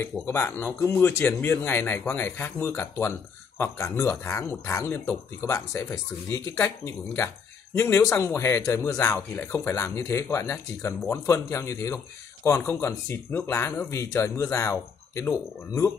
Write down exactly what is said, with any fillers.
của các bạn nó cứ mưa triền miên ngày này qua ngày khác, mưa cả tuần hoặc cả nửa tháng, một tháng liên tục thì các bạn sẽ phải xử lý cái cách như của mình cả. Nhưng nếu sang mùa hè trời mưa rào thì lại không phải làm như thế các bạn nhé, chỉ cần bón phân theo như thế thôi, còn không cần xịt nước lá nữa, vì trời mưa rào cái độ nước